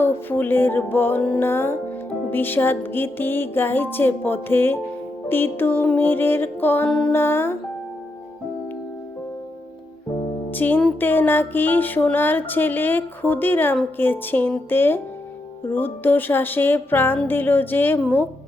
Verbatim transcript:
ফুলের বন্যা বিষাদ গীতি গাইছে পথে তিতুমিরের কন্যা। চিনতে নাকি সোনার ছেলে ক্ষুদিরামকে চিনতে রুদ্ধশ্বাসে প্রাণ দিল যে মুখ